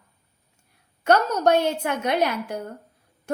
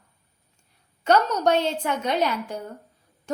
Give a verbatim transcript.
कम मोबायलेचा गळ्यांत